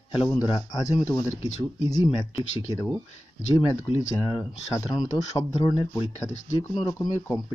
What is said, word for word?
hello বন্ধুরা, আজ আমি তোমাদের কিছু ইজি ম্যাথ ট্রিক শিখিয়ে দেবো, যে ম্যাথগুলি সাধারণত সব ধরনের পরীক্ষাতে, যে কোনো রকমের কম্পিটিটিভ